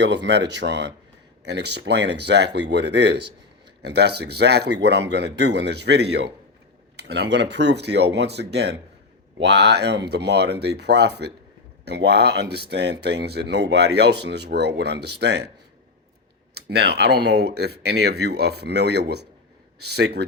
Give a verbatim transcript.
of Metatron and explain exactly what it is. And that's exactly what I'm going to do in this video. And I'm going to prove to y'all once again why I am the modern day prophet and why I understand things that nobody else in this world would understand. Now, I don't know if any of you are familiar with sacred